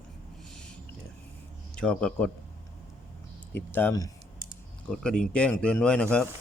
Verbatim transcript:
ชอบก็กดติดตามกดกระดิ่งแจ้งเตือนไว้นะครับ